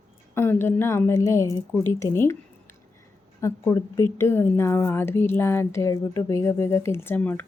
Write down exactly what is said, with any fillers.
ಅದನ್ನು ಆಮೇಲೆ ಕುಡಿತೀನಿ. ಕುಡಿದ್ಬಿಟ್ಟು ನಾವು ಆದ್ವಿ ಇಲ್ಲ ಅಂತ ಹೇಳ್ಬಿಟ್ಟು ಬೇಗ ಬೇಗ ಕೆಲಸ ಮಾಡ್ಕೊಂಡು